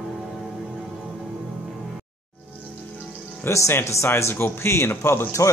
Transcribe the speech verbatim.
This Santa decides to go pee in a public toilet.